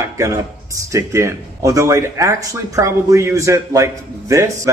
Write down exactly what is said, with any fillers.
not gonna stick in. Although I'd actually probably use it like this.